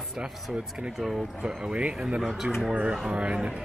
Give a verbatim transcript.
stuff, so it's gonna go put away, and then I'll do more on